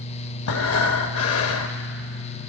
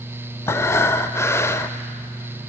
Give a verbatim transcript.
(no speech)